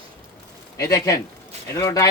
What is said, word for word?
এই দেখেন এটা হলো